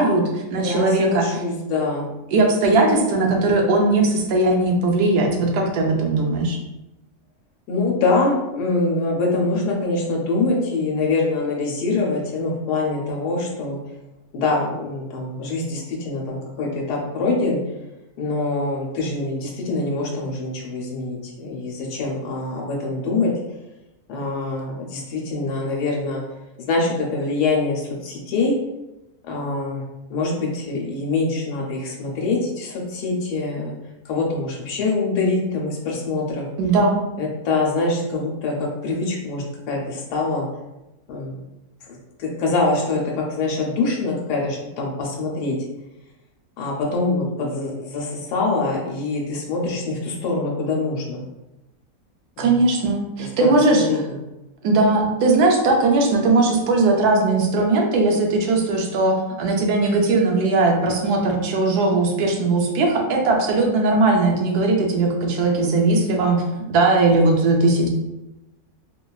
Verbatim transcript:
на Да, человека соглашусь, да. и обстоятельства, на которые он не в состоянии повлиять. Вот как ты об этом думаешь? Ну да, м, об этом нужно, конечно, думать и, наверно, анализировать. Ну, в плане того, что да, м, там жизнь действительно там какой-то этап пройден, но ты же не действительно не можешь там уже ничего изменить. И зачем, а, об этом думать? А, действительно, наверно, знаешь, вот это влияние соцсетей, а, может быть, и меньше надо их смотреть, эти соцсети. Кого-то, может, вообще удалить там из просмотров. Да. Это, знаешь, как будто как привычка, может, какая-то стала. М, т казалось, что это как, знаешь, отдушина какая-то, что-то там посмотреть, а потом вот подз засосало, и ты смотришь не в ту сторону, куда нужно. Конечно. Ты Остается можешь видно. Да, ты знаешь, да, конечно, ты можешь использовать разные инструменты, если ты чувствуешь, что на тебя негативно влияет просмотр чужого успешного успеха. Это абсолютно нормально. Это не говорит о тебе как о человеке завистливом, да, или вот ты се